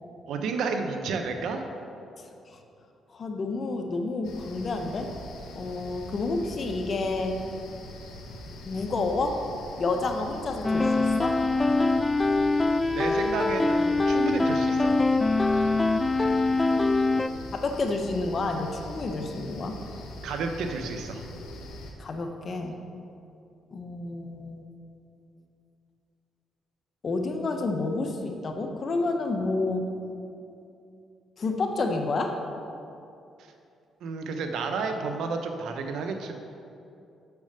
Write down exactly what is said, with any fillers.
어딘가에는 있지 않을까? 아, 너무, 너무 광대한데? 어, 그럼 혹시 이게 무거워? 여자가 혼자서 들 수 있어? 내 생각에는 충분히 들 수 있어. 가볍게 들 수 있는 거야? 아니면 충분히 들 수 있는 거야? 가볍게 들 수 있어. 가볍게. 어, 어딘가 좀 먹을 수 있다고? 그러면은 뭐, 불법적인 거야? 음, 글쎄, 나라의 법마다 좀 다르긴 하겠지.